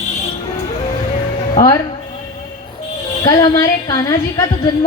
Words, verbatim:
और कल हमारे कान्हा जी का तो जन्म